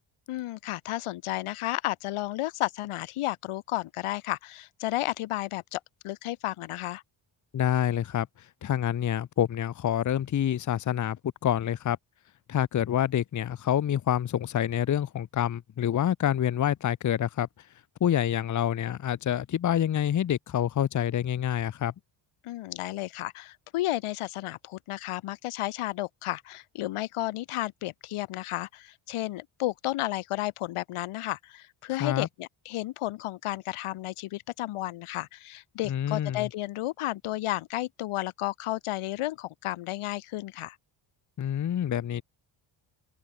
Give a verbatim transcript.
อืมค่ะถ้าสนใจนะคะอาจจะลองเลือกศาสนาที่อยากรู้ก่อนก็ได้ค่ะจะได้อธิบายแบบเจาะลึกให้ฟังอะนะคะ ได้เลยครับถ้างั้นเนี่ยผมเนี่ยขอเริ่มที่ศาสนาพุทธก่อนเลยครับถ้าเกิดว่าเด็กเนี่ยเขามีความสงสัยในเรื่องของกรรมหรือว่าการเวียนว่ายตายเกิดนะครับผู้ใหญ่อย่างเราเนี่ยอาจจะอธิบายยังไงให้เด็กเขาเข้าใจได้ง่ายๆอะครับ อืมได้เลยค่ะผู้ใหญ่ในศาสนาพุทธนะคะมักจะใช้ชาดกค่ะหรือไม่ก็นิทานเปรียบเทียบนะคะเช่นปลูกต้นอะไรก็ได้ผลแบบนั้นนะคะเพื่อให้เด็กครับเนี่ยเห็นผลของการกระทำในชีวิตประจำวันนะคะเด็กอืก็จะได้เรีมยนรู้ผ่านตัวอย่างใกล้ตัวแล้วก็เข้าใจในเรื่องของกรรมได้ง่ายขึ้นค่ะ อืมแบบนี้